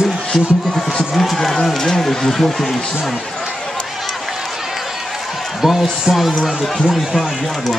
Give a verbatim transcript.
She'll pick up a significant amount of yardage before they stop. Ball spotted around the twenty-five yard line.